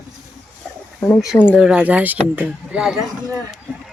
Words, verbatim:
অনেক সুন্দর রাজহাঁস কিন্তু রাজহাঁস